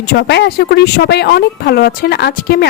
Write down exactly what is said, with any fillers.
সবাই আশা করি সবাই অনেক ভালো আছেন। আজকে আমি